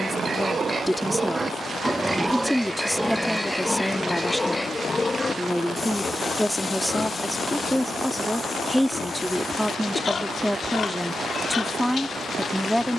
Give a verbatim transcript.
Details now. Continue to scatter with the same lavishly. Lady Heath, dressing herself as quickly as possible, hastened to the apartment of the third Persian to find that Noureddin